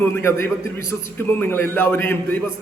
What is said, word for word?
നിങ്ങൾ ദൈവത്തിൽ വിശ്വസിക്കുന്നു. നിങ്ങൾ എല്ലാവരെയും ദൈവ